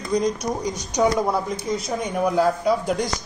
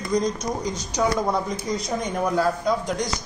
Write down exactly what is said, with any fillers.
we need to install the one application in our laptop, that is